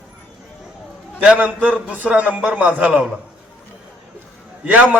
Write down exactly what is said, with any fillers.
त्यानंतर दुसरा नंबर माझा लावला. या